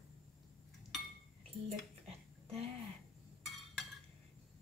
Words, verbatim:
Look at that.